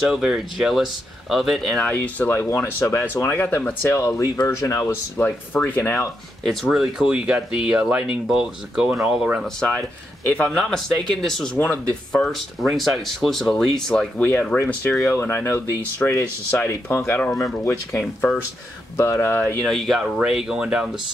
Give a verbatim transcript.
so very jealous of it, and I used to like want it so bad. So when I got the Mattel Elite version, I was like freaking out. It's really cool. You got the uh, lightning bolts going all around the side. If I'm not mistaken, this was one of the first ringside exclusive Elites. Like we had Rey Mysterio, and I know the Straight Edge Society Punk. I don't remember which came first, but uh, you know, you got Rey going down the